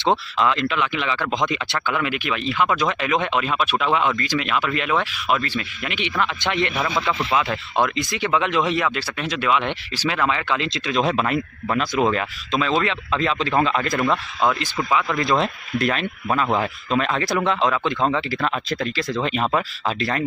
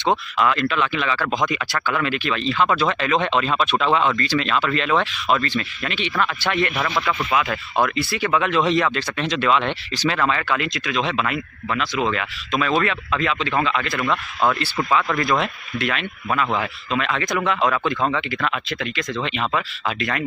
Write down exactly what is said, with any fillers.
इसको इंटरलॉकिंग लगाकर बहुत ही अच्छा कलर में देखिए भाई यहाँ पर जो है येलो है और यहाँ पर छूटा हुआ है और बीच में यहाँ पर भी येलो है और बीच में, यानी कि इतना अच्छा ये धर्मपथ का फुटपाथ है। और इसी के बगल जो है ये आप देख सकते हैं जो दीवार है इसमें रामायण कालीन चित्र जो है बनाई बनना शुरू हो गया। तो मैं वो भी अभी आपको दिखाऊंगा, आगे चलूँगा। और इस फुटपाथ पर भी जो है डिज़ाइन बना हुआ है, तो मैं आगे चलूँगा और आपको दिखाऊंगा कि कितना अच्छे तरीके से जो है यहाँ पर डिज़ाइन